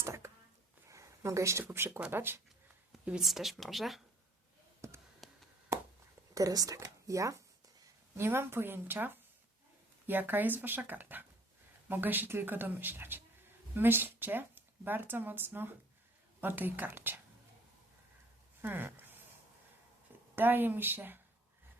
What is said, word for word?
Tak. Mogę jeszcze poprzekładać. I widz też może. Teraz tak. Ja nie mam pojęcia, jaka jest wasza karta. Mogę się tylko domyślać. Myślcie bardzo mocno o tej karcie. Hmm. Wydaje mi się,